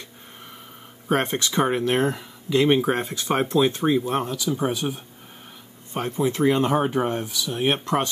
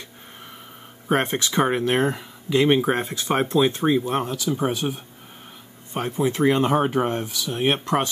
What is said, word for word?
graphics card in there. Gaming graphics five point three. Wow, that's impressive. five point three on the hard drive. So, yep, processor.